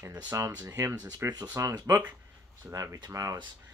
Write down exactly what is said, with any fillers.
in the Psalms and Hymns and Spiritual Songs book. So that will be tomorrow's